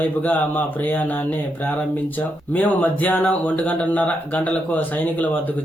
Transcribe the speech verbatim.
వైపుగా మా ప్రయాణాన్ని ప్రారంభించాం. మేము మధ్యాహ్నం ఒంటి గంటన్నర గంటలకు సైనికుల వద్దకు